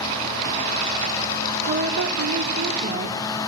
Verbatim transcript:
However, in his future,